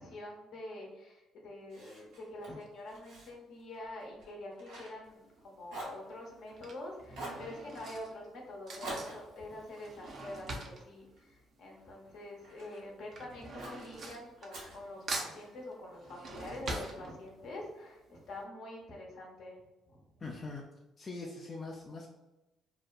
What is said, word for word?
situación de, de, de que la señora no entendía y quería que hicieran como otros métodos, pero es que no hay otros métodos, es hacer esa prueba de sí. Entonces, eh, ver también cómo lidian con, con los pacientes o con los familiares de los pacientes está muy interesante. Ujú. Sí, sí, sí, más, más